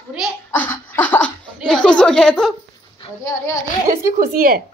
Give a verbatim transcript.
ये खुश हो गया है तो अरे अरे अरे इसकी खुशी है।